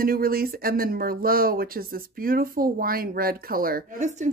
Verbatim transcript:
the new release, and then Merlot, which is this beautiful wine red color. I noticed in